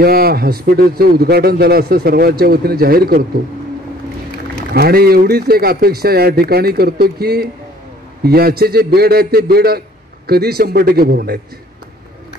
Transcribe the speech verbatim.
या हॉस्पिटलचं उद्घाटन झालं असं सर्वांच्या वतीने जाहीर करतो आणि एवढीच एक अपेक्षा या ठिकाणी करतो की याचे जे बेड आहेत ते बेड कधी शंभर टक्के भरून आहेत.